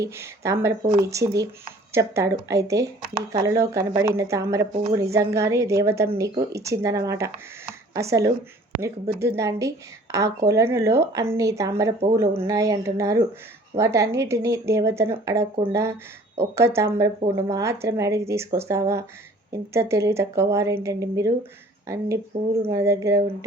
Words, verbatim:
తామర పువ్వు ఇచ్చింది చెప్తాడు. అయితే నీ కలలో కనబడిన తామర పువ్వు నిజంగానే దేవత నీకు ఇచ్చిందన్నమాట. అసలు నీకు బుద్ధి ఉందా అండి? ఆ కొలనులో అన్ని తామర పువ్వులు ఉన్నాయి అంటున్నారు. వాటన్నిటినీ దేవతను అడగకుండా ఒక్క తామర పువ్వును మాత్రమే అడిగి తీసుకొస్తావా? ఇంత తెలివి తక్కువ వారేంటండి మీరు? అన్ని పువ్వులు మన దగ్గర ఉంటే